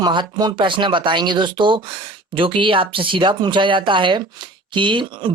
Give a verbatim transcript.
महत्वपूर्ण प्रश्न बताएंगे दोस्तों, जो कि आपसे सीधा पूछा जाता है कि